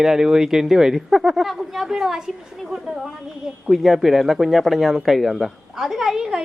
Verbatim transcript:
അനുഭവിക്കേണ്ടി വരും. കുഞ്ഞാപ്പിയുടെ എന്നാ കുഞ്ഞാപ്പിടെ ഞാൻ കഴുകാം. എന്താ